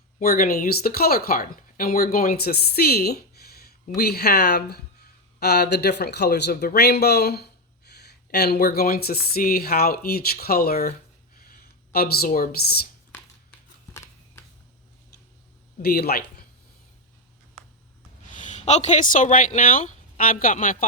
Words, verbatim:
we're going to use the color card, and we're going to see we have uh, the different colors of the rainbow, and we're going to see how each color absorbs the light. Okay, so right now I've got my